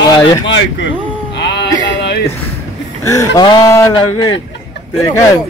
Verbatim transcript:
Vaya. Michael. Ah, la David. Hola, güey. ¿Te dejas?